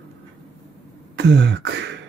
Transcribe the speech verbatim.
Так.